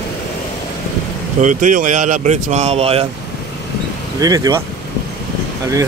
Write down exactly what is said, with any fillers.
So ito yung Ayala Bridge mga kabayan. Linis, di ba? Linis